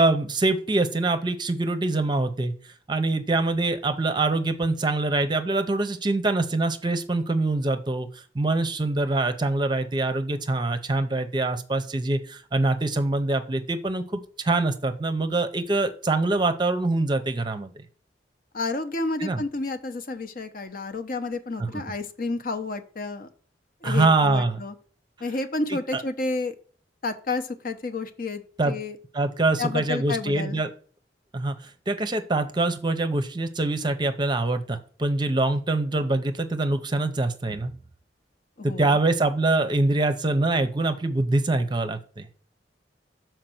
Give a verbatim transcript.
Safety असते ना, आपली एक सिक्युरिटी जमा होते आणि त्यामध्ये आपलं आरोग्य पण चांगलं राहते. आपल्याला थोडंसं चिंता नसते ना, स्ट्रेस पण कमी होऊन जातो. मन सुंदर रा चांगलं राहते, आरोग्य छा छान राहते. आसपासचे जे अ, नातेसंबंध आपले ते पण खूप छान असतात ना. मग अ, एक अ, चांगलं वातावरण होऊन जाते घरामध्ये. है आरोग्यामध्ये ना? पण तुम्ही आता जसा विषय काढला, आरोग्यामध्ये पण हां, होतं ना, हां, हां. आईस्क्रीम खाऊ वाटतं, हे खाऊ हां. वाटतं. मग हे पण एक अ, छोटे-छोटे तात्काळ सुखाचे गोष्टी आहेत, तात जे तात्काळ सुखाच्या त्याबद्दल काय गोष्टी आहेत बोलाल? ज्या हां, त्या कशा आहेत तात्काळ सुखाच्या गोष्टी चवीसाठी आपल्याला आवडतात. पण जे लाँग टर्म जर बघितलं त्याचं नुकसानच जास्त आहे ना. तर हो. त्यावेळेस आपलं इंद्रियाचं न ऐकून आपली बुद्धीचं ऐकावं लागतंय.